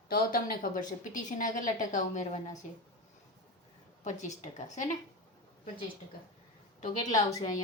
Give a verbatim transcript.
તો તમને ખબર છે પીટીસીના કેટલા ટકા ઉમેરવાના છે? પચીસ ટકા છે ને, પચીસ ટકા. તો કેટલા આવશે અહીંયા?